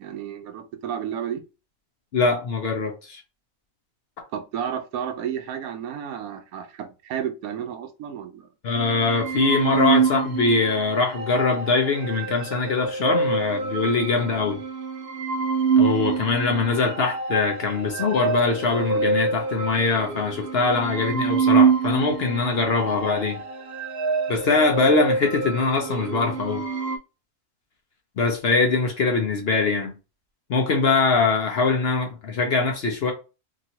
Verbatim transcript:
يعني جربت تلعب اللعبة دي؟ لا ما جربتش. طب تعرف تعرف أي حاجة عنها، ح- حاب- حابب تعملها أصلا ولا؟ آه في مرة واحد صاحبي آه، راح جرب دايفنج من كام سنة كده في شرم، آه بيقول لي جامدة أوي. وكمان لما نزل تحت آه، كان بيصور بقى الشعاب المرجانية تحت المية، فشفتها لا عجبتني أوي بصراحة، فأنا ممكن إن أنا أجربها بعدين. بس أنا بقلق من حتة إن أنا أصلا مش بعرف أعوم. بس فهي دي مشكلة بالنسبة لي يعني. ممكن بقى أحاول إن أنا أشجع نفسي شوية.